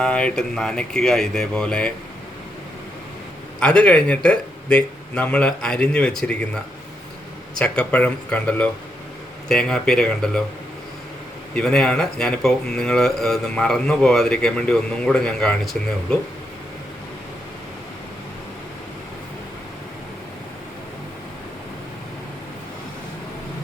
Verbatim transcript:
ആയിട്ട് നനയ്ക്കുക ഇതേപോലെ. അത് കഴിഞ്ഞിട്ട് ദേ നമ്മൾ അരിഞ്ഞു വെച്ചിരിക്കുന്ന ചക്കപ്പഴം കണ്ടല്ലോ, തേങ്ങാപ്പീര കണ്ടല്ലോ, ഇവനെയാണ് ഞാനിപ്പോൾ നിങ്ങൾ മറന്നു പോകാതിരിക്കാൻ വേണ്ടി ഒന്നും കൂടെ ഞാൻ കാണിച്ചെന്നേ ഉള്ളൂ.